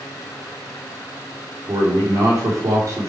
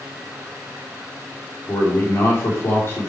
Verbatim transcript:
Were it not for flocks of